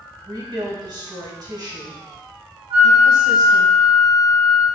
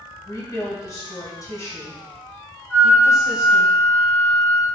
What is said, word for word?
Rebuild destroyed tissue. Keep the system